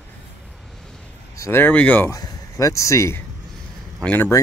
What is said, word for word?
So there we go. Let's see. I'm gonna bring